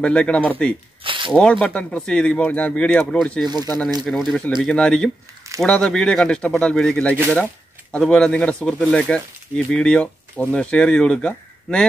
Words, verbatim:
Bell icon അമർത്തി all button press ചെയ്യുമ്പോൾ ഞാൻ വീഡിയോ അപ്ലോഡ് ചെയ്യുമ്പോൾ തന്നെ നിങ്ങൾക്ക് നോട്ടിഫിക്കേഷൻ ലഭിക്കുന്നതായിരിക്കും. കൂടാതെ വീഡിയോ കണ്ട് ഇഷ്ടപ്പെട്ടാൽ വീഡിയോയ്ക്ക് ലൈക്ക് തരാം. അതുപോലെ നിങ്ങളുടെ സുഹൃത്തുക്കളിലേക്ക് ഈ വീഡിയോ ഒന്ന് ഷെയർ ചെയ്ത് കൊടുക്കുക.